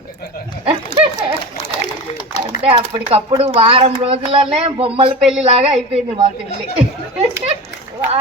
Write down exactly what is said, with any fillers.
అంటే అప్పటికప్పుడు వారం రోజుల్లోనే బొమ్మల పెళ్లి లాగా అయిపోయింది మా పెళ్లి.